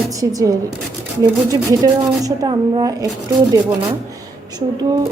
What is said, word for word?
যে লেবুর যে ভেতরের অংশটা আমরা একটুও দেব না, শুধু